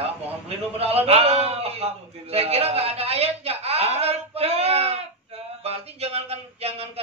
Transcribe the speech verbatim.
Ah, mohon pelindung pada Allah dulu. Saya kira nggak ada ayatnya. Ada rupanya. Berarti jangankan jangankan